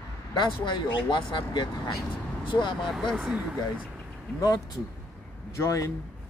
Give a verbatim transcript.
That's why your WhatsApp get hacked. So I'm advising you guys not to join